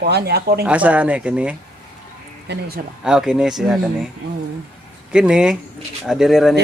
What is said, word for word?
Kuan ni ako ring. Asa ni kini? Kani sa ba? Ah, kini siya kani. Mm. Kini, adiri ra ni